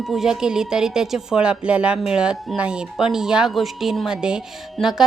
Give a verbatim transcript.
पूजा केली तरी त्याचे फळ आपल्याला मिळत नाही। पण या गोष्टींमध्ये नकार